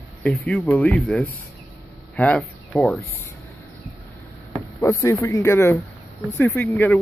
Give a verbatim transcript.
If you believe this, half horse. Let's see if we can get a, let's see if we can get a